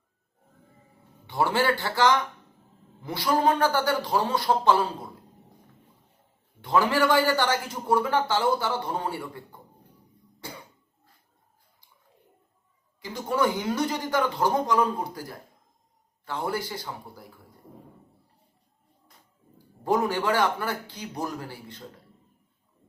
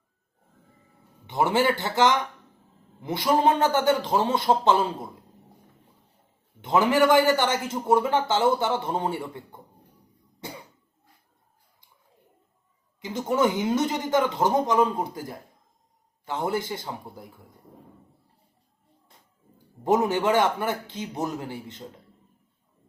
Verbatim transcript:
ধর্মের ঠেকা, মুসলমানরা তাদের ধর্ম সব পালন করবে, ধর্মের বাইরে তারা কিছু করবে না, তারাও তারা ধর্মনিরপেক্ষ। কিন্তু কোনো হিন্দু যদি তার ধর্ম পালন করতে যায় তাহলে সে সাম্প্রদায়িক হয়ে যায়। বলুন এবারে আপনারা কি বলবেন এই বিষয়টা?